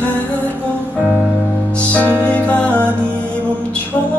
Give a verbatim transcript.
시간이 멈춰